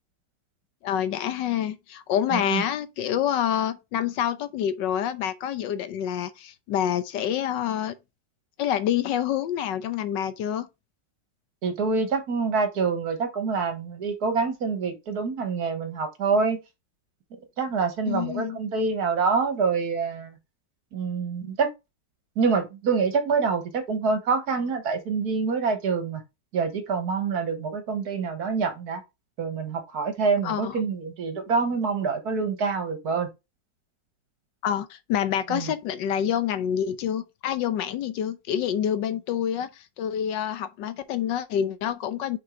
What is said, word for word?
Trời, đã ha! Ủa, mà Ừm. á, kiểu, ơ, năm sau tốt nghiệp rồi á, bà có dự định là bà sẽ, ơ ý là đi theo hướng nào trong ngành bà chưa? Thì tui chắc ra trường rồi chắc cũng làm đi cố gắng xin việc cho đúng ngành nghề mình học thôi. Chắc là xin vào một cái Ừm. công ty nào đó rồi, à, ừm, chắc nhưng mà tui nghĩ chắc mới đầu thì chắc cũng hơi khó khăn á, tại sinh viên mới ra trường mà, giờ chỉ cầu mong là được một cái công ty nào đó nhận đã, rồi mình học hỏi thêm, mình có Ờ. kinh nghiệm thì lúc đó mới mong đợi có lương cao được bà ơi. Ờ, mà bà có Ừm. xác định là vô ngành gì chưa? À, vô mảng gì chưa? Kiểu dạng như bên tui á, tui, ơ, học marketing á, thì nó cũng có